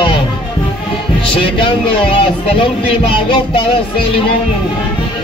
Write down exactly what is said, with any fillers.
llegando hasta la última gota de ese limón.